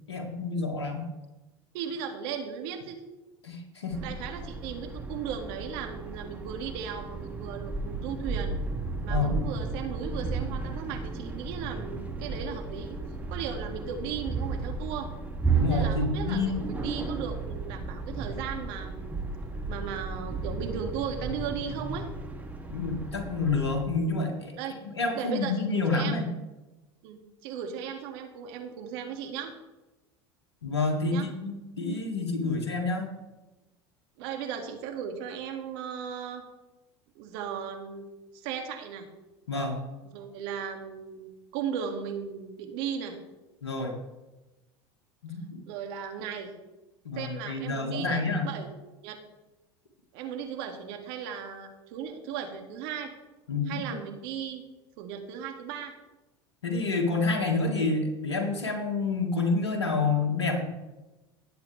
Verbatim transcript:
Em cũng không rõ lắm. Thì bây giờ phải lên để mới biết chứ. Đại khái là chị tìm cái cung đường đấy làm là mình vừa đi đèo mà mình vừa được du thuyền mà ờ. cũng vừa xem núi vừa xem hoa tam giác mạch, thì chị nghĩ là cái đấy là hợp lý. Có điều là mình tự đi, mình không phải theo tour, nên là không biết là mình đi có được đảm bảo cái thời gian mà mà mà kiểu bình thường tour người ta đưa đi không ấy. Chắc được, nhưng mà đây em để bây giờ chị nhiều lắm em. Này. Ừ, chị gửi cho em xong em cùng em cùng xem với chị nhá. Vâng, tí tí thì chị gửi cho em nhá. Đây bây giờ chị sẽ gửi cho em uh, giờ xe chạy này. Vâng. Rồi là cung đường mình định đi này. Rồi. Rồi là ngày. Vâng. Xem là em muốn đi ngày thứ bảy nhật. Em muốn đi thứ bảy chủ nhật hay là thứ thứ bảy chủ nhật thứ hai, ừ. hay là mình đi chủ nhật thứ hai thứ ba. Thế thì còn hai ngày nữa thì để em xem có những nơi nào đẹp